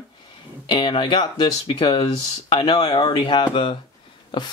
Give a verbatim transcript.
And I got this because I know I already have a